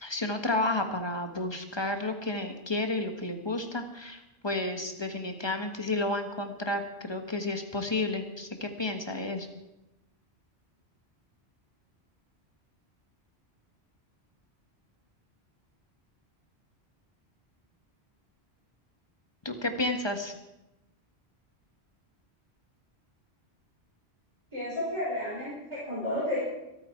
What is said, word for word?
Si uno trabaja para buscar lo que quiere y lo que le gusta, pues definitivamente sí lo va a encontrar. Creo que sí es posible. ¿Usted qué piensa de eso? ¿Tú qué piensas? Pienso que realmente con todo lo que